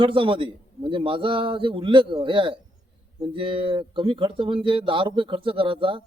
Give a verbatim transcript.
खर्चामध्ये म्हणजे माझा जे उल्लेख हे आहे म्हणजे कमी खर्च म्हणजे दहा रुपये खर्च करायचा